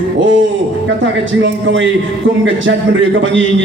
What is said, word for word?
Oh, kata kecilong kawai kum kecat menerima kebangi